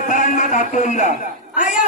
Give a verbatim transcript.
Parang makatumla. Ayaw